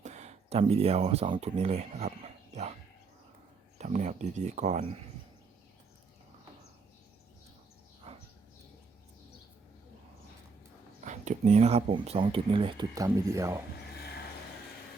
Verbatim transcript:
จำ อี ดี แอล สองจุดนี้เลยนะครับเดี๋ยวทำแนวดีๆก่อนจุดนี้นะครับผมสองจุดนี้เลยจุดจำ อี ดี แอล